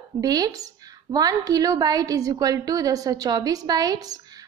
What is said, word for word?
bits, one kilo byte is equal to दो सौ चौबीस बाइट्स,